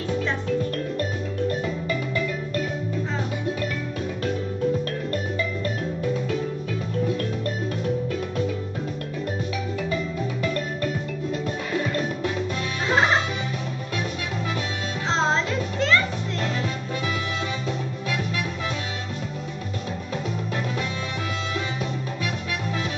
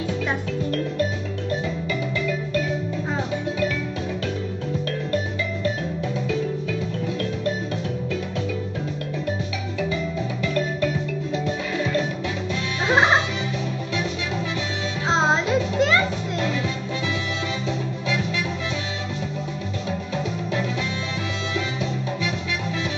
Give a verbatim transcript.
Dusting.